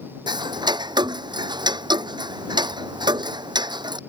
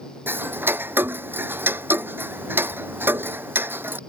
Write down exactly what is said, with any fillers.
(no speech)